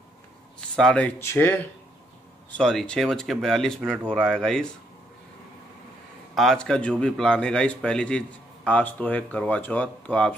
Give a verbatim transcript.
साढ़े छः सॉरी छः बज के बयालीस मिनट हो रहा है गाइस। आज का जो भी प्लान है गाइस, पहली चीज़ आज तो है करवा चौथ, तो आप